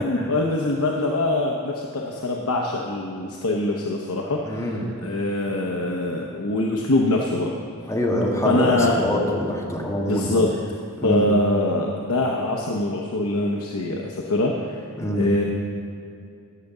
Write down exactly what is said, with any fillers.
والبس البدله بقى بنفس الطريقه. انا بعشق الستايل اللبس ده الصراحه. آه والاسلوب نفسه بقى. ايوه انا احترام بالظبط. فده عصر من العصور اللي انا نفسي اسافرها.